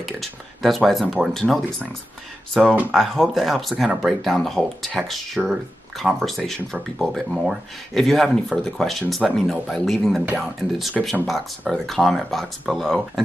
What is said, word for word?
breakage. That's why it's important to know these things. So I hope that helps to kind of break down the whole texture conversation for people a bit more. If you have any further questions, let me know by leaving them down in the description box or the comment box below. And